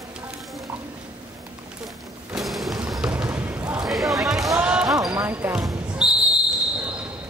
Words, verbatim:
Oh my God.